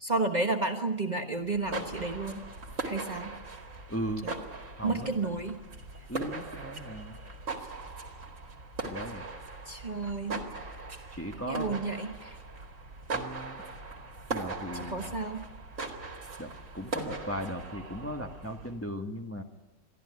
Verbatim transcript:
Sau đợt đấy là bạn không tìm lại được liên lạc của chị đấy luôn hay sao? Ừ. Mất kết nối. Ừ. Trời. Chị có. Em buồn vậy. Thì... Chị có sao? Đợt, cũng có một vài đợt thì cũng có gặp nhau trên đường nhưng mà